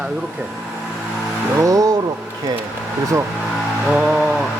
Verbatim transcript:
이렇게 요렇게 그래서 어